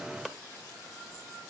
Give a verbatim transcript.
(no speech)